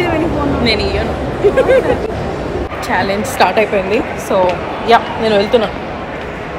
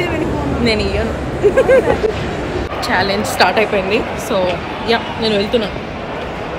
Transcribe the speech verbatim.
నేను ఇయ్యను. Challenge start అయిపోయింది. So yeah నేను వెళ్తున్నాను.